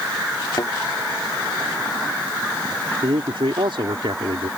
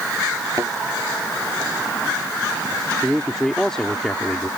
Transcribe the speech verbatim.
You can see also we're calculated.